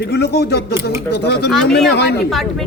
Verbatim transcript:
এগুলোকেও যথাযথ নিয়ম মেনে হয়নি।